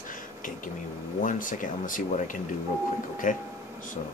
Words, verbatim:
Okay, give me one second. I'm gonna see what I can do real quick, okay? So